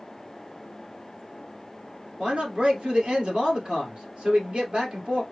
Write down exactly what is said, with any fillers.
Why not break through the ends of all the cars so we can get back and forth?